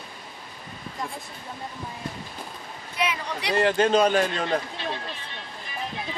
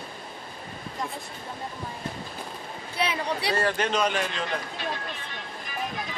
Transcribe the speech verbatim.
ככה שיגמר מהר. כן, רוצים? זה ידנו על העליונה.